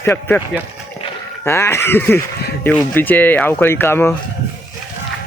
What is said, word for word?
fake fake fake हा हे उभीचे अवकाळी कामं